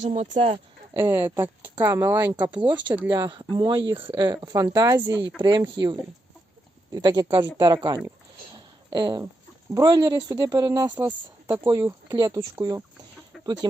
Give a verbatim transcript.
Це е, така маленька площа для моїх е, фантазій, примхів, так як кажуть, тараканів. Е, бройлери сюди перенесла з такою клеточкою. Тут їм